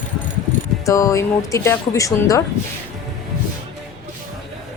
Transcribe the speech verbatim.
তো এই মূর্তিটা খুবই সুন্দর।